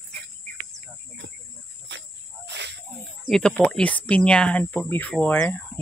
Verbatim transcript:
Ito po is pinyahan po before.